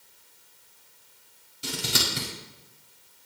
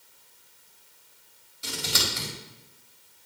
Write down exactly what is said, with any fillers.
(no speech)